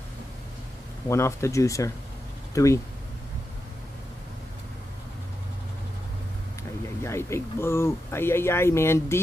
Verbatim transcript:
One off the juicer. Three. Ay, ay, ay, Big Blue. Ay, ay, ay, man.